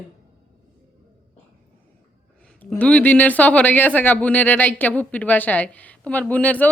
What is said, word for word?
দুই দিনের সফরে গেছে গা বোনের রাইকা ফুপির বাসায়। তোমার বোনের